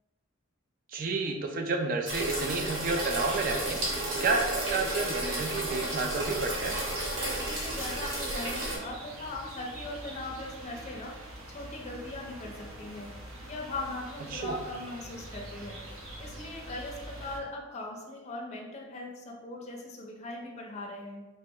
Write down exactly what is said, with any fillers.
जी, तो फिर जब नर्सें इतनी थकी और तनाव में रहती हैं, क्या इसका असर मरीजों की देखभाल पर भी पड़ता है? कहीं और तो ना हल्के और तनावग्रस्त नर्सें ना छोटी गलतियां भी कर सकती है या भावनात्मक अच्छा। दबाव कम महसूस करती है। इसलिए कई अस्पताल अब काउंसलिंग और मेंटल हेल्थ सपोर्ट जैसी सुविधाएं भी बढ़ा रहे हैं।